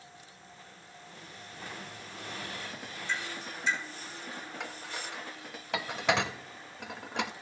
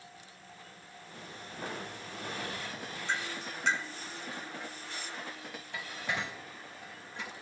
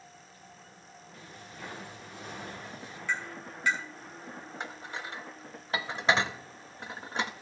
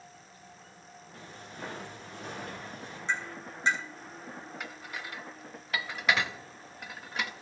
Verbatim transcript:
(no speech)